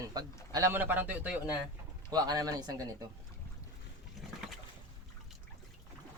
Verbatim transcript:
Pag alam mo na parang tuyo-tuyo na, kuha ka naman ng isang ganito.